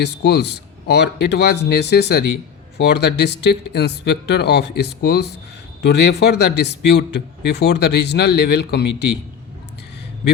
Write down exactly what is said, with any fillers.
schools, or it was necessary for the district inspector of schools to refer the dispute before the regional level committee.